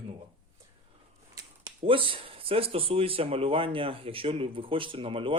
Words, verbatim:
Ось це стосується малювання, якщо ви хочете намалювати